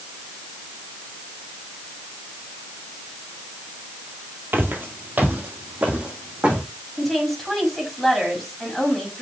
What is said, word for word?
Contains twenty-six letters and only